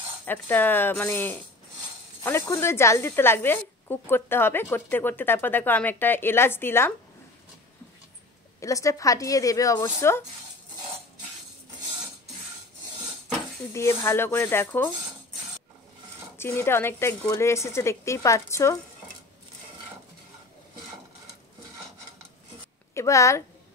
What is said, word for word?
একটা মানে অনেকক্ষণ ধরে জাল দিতে লাগবে, কুক করতে হবে। করতে করতে তারপর দেখো আমি একটা এলাচ দিলাম, এলাচটা ফাটিয়ে দেবে অবশ্য, দিয়ে ভালো করে দেখো চিনিটা অনেকটা গলে এসেছে, দেখতেই পাচ্ছ। এবার